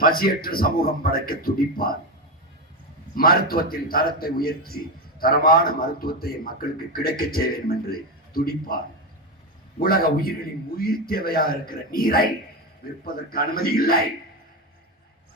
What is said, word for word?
பசியற்ற சமூகம் படைக்க துடிப்பார். மருத்துவத்தின் தரத்தை உயர்த்தி தரமான மருத்துவத்தை மக்களுக்கு கிடைக்க செய்ய வேண்டும் என்று துடிப்பார். உலக உயிரினின் உயிர் தேவையாக இருக்கிற நீரை விற்பதற்கு அனுமதி இல்லை.